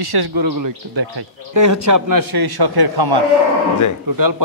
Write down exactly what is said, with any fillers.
বিশেষ গরুগুলো একটু দেখাই। এই হচ্ছে আপনার সেই শখের খামার। জি, টোটাল